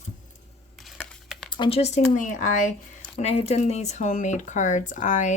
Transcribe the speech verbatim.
Interestingly, I when I had done these homemade cards, I